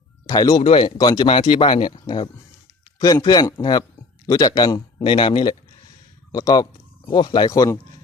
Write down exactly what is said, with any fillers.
ถ่ายรูปด้วยก่อนจะมาที่บ้านเนี่ยนะครับเพื่อนเพื่อนนะครับรู้จักกันในนามนี้แหละแล้วก็โอ้หลายคน